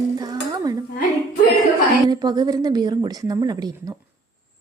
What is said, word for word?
എന്താ മണം. അങ്ങനെ പുക വരുന്ന ബീറും കുടിച്ച് നമ്മൾ അവിടെ ഇരുന്നു.